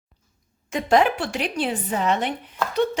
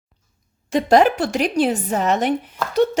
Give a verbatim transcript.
Тепер подрібнюю зелень. Тут